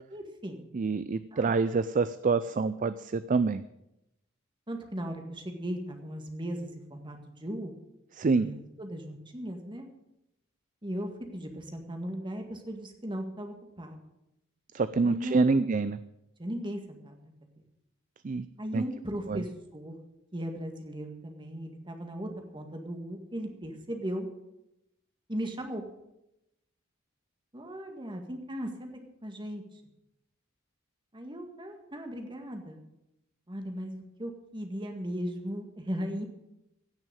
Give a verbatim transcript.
Enfim, E e traz essa situação, pode ser também. tanto que na hora que eu cheguei estavam as mesas em formato de U, as Sim. mesas todas juntinhas, né, e eu fui pedir para sentar no lugar e a pessoa disse que não, que estava ocupado. Só que não Aí tinha um ninguém, né. tinha ninguém sentado na cadeira. Que como Aí é um que pode? professor, que é brasileiro também, ele estava na outra ponta do U, ele percebeu e me chamou. "Olha, vem cá, senta aqui com a gente". Aí eu: "Ah, tá, obrigada". Olha, mas o que eu queria mesmo era ir